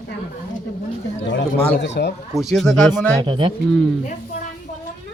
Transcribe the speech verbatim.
মাল কোষিয়েছে কার মনে হয়